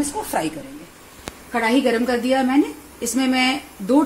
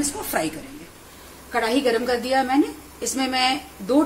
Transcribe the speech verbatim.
इसको फ्राई करेंगे। कढ़ाई गरम कर दिया मैंने, इसमें मैं दो